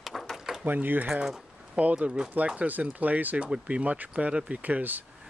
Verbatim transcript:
When you have all the reflectors in place, it would be much better because